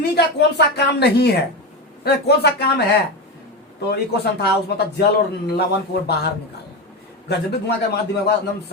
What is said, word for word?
अग्नि का कौन सा काम नहीं है, कौन सा काम है? तो ये क्वेश्चन था, उसमें जल और लवण को बाहर निकालना। गजबी धुआं के माध्यम